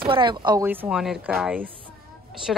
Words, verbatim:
what I've always wanted, guys. Should